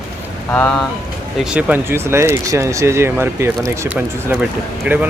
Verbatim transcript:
हा एकशे पंचवीसला आहे, एकशे ऐंशी याची एम आर पी आहे, पण एकशे पंचवीसला भेटेल. इकडे पण